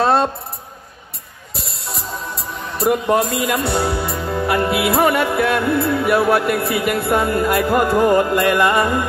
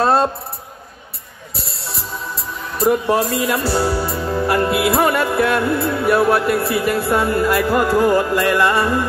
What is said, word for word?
ครับรถบ่มีน้ำอันที่เฮานัดกันอย่าว่าจังสี่จังสันไอ้ขอโทษหลายๆ